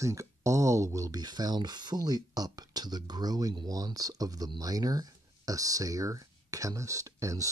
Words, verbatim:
think all will be found fully up to the growing wants of the miner, assayer, chemist, and